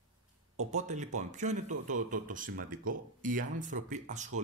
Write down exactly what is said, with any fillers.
Οπότε λοιπόν, ποιο είναι το, το, το, το σημαντικό? Οι άνθρωποι ασχολούνται